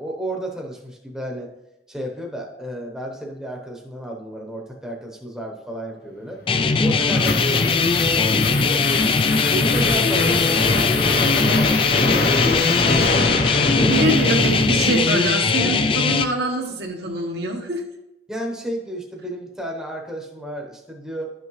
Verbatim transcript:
O orada tanışmış gibi, hani, şey yapıyor da, eee, ben senin bir arkadaşımdan aldım numaranı, ortak bir arkadaşımız varmış falan yapıyor böyle. Bir şey söylersin. Tamamen nasıl seni tanımlıyor? Yani şey diyor işte, benim bir tane arkadaşım var, işte diyor